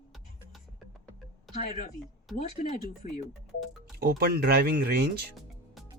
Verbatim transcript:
Hi Ravi, what can I do for you? Open driving range.